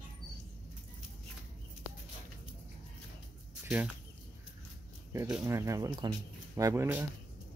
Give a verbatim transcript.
Chưa, cái tượng này là vẫn còn vài bữa nữa.